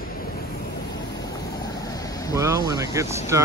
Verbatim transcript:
Well, when it gets dark,